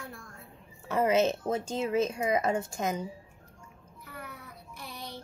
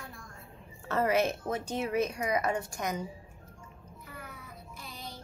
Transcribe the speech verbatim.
Alright, what do you rate her out of ten?